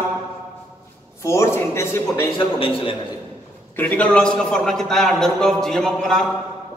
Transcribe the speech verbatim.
Force, intensity, potential, potential energy. Critical velocity का formula कितना है? Under root of G M upon are.